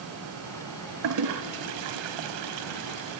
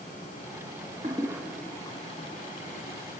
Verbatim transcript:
(no speech)